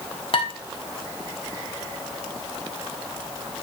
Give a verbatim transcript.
(no speech)